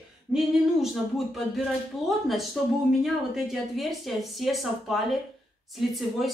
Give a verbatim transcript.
Мне не нужно будет подбирать плотность, чтобы у меня вот эти отверстия все совпали с лицевой